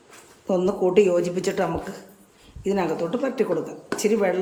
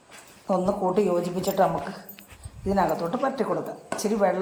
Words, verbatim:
ഒന്ന് കൂട്ടി യോജിപ്പിച്ചിട്ട് നമുക്ക് ഇതിനകത്തോട്ട് പറ്റി കൊടുക്കാം. ഇച്ചിരി വെള്ളം